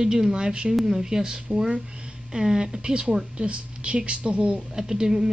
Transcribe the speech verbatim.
doing live streams on my P S four, and P S four just kicks the whole epidemic